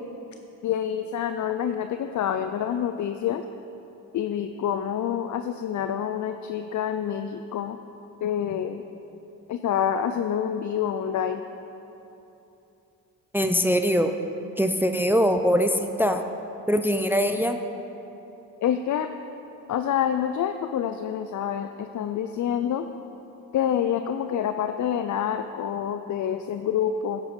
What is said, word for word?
Piensa, no, imagínate que estaba viendo las noticias y vi cómo asesinaron a una chica en México que estaba haciendo un vivo, un live. En serio, qué feo, pobrecita. ¿Pero quién era ella? Es que, o sea, hay muchas especulaciones, ¿saben? Están diciendo que ella como que era parte de narcos, de ese grupo,